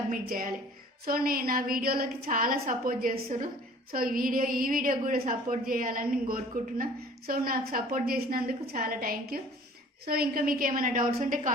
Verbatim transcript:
Submit చేయాలి. So నేను నా వీడియోలకి చాలా సపోర్ట్ చేస్తారు. సో ఈ వీడియో ఈ వీడియో కూడా సపోర్ట్ చేయాలని నేను కోరుకుంటున్నా. సో నాకు సపోర్ట్ చేసినందుకు చాలా థ్యాంక్ యూ. సో ఇంకా మీకు ఏమైనా డౌట్స్ ఉంటే